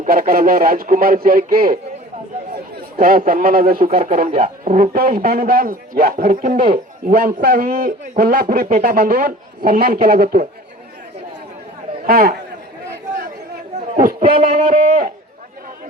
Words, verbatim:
सरकाराचा राजकुमार शेळके स्थळ सन्मानाचा स्वीकार करून घ्या. रुपेश भानुदास या फडकिंबे यांचाही कोल्हापुरी पेटा बांधून सन्मान केला जातो. हा कुस्त्या लावणारे